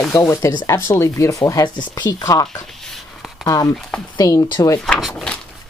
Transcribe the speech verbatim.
go with it. It's absolutely beautiful. It has this peacock um, theme to it.